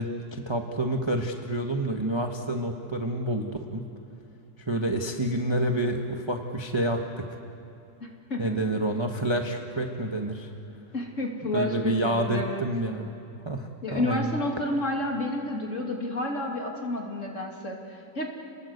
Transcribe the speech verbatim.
kitaplığımı karıştırıyordum da üniversite notlarımı buldum. Şöyle eski günlere bir ufak bir şey attık. Ne denir ona? Flashback mi denir? Böyle bir yad ettim yani. Ya üniversite Aynen. notlarım hala benim de duruyor da bir hala bir atamadım nedense. Hep